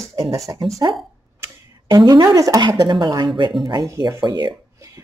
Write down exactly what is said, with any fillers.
in the second set. And you notice I have the number line written right here for you.